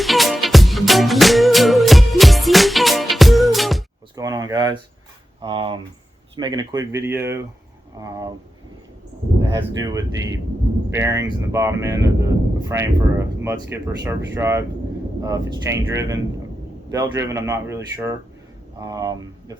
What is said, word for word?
What's going on, guys? Um, just making a quick video uh, that has to do with the bearings in the bottom end of the, the frame for a mud skipper service drive. Uh, if it's chain driven, bell driven, I'm not really sure. Um, if